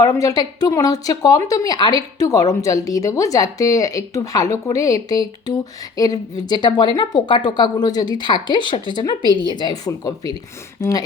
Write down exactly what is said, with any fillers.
গরম জলটা একটু মনে হচ্ছে কম, তো আমি আরেকটু গরম জল দিয়ে দেবো যাতে একটু ভালো করে এতে একটু এর যেটা বলে না পোকা টোকাগুলো যদি থাকে সেটা যেন বেরিয়ে যায় ফুলকপির।